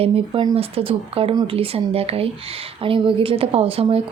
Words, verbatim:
मी पण मस्त झोप काढून उठली संध्याकाळी आणि बघितलं तर पावसामुळे